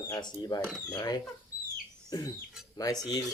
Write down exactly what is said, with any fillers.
ทาสีใบไม้ไม้สี